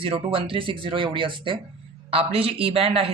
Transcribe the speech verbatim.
Zero to one three six zero एवढी असते. आपली जी ई बँड आहे